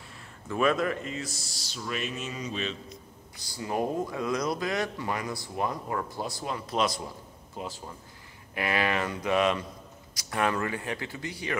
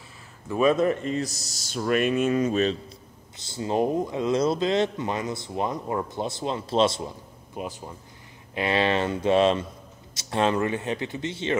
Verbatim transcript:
The weather is raining with snow a little bit, minus one or plus one, plus one, plus one. And um, I'm really happy to be here.